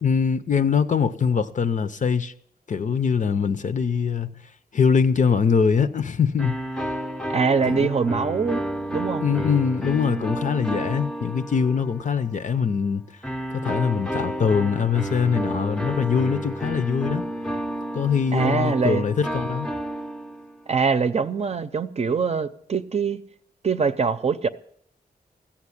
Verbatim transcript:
Ừm, game đó có một nhân vật tên là Sage, kiểu như là mình sẽ đi ờ, healing cho mọi người á. À là đi hồi máu đúng không? Ừm, ừm, đúng rồi, cũng khá là dễ, những cái chiêu nó cũng khá là dễ, mình có thể là mình cạo tường a bê xê này nọ rất là vui, nói chung khá là vui đó. Có khi ờ, À là Cường lại thích con đó. à là giống ờ, giống kiểu ờ, cái cái cái vai trò hỗ trợ